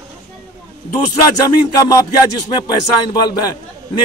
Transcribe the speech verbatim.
दूसरा जमीन का माफिया जिसमें पैसा इन्वॉल्व है